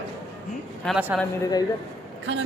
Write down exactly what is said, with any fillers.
खाना साना मिलेगा इधर? खाना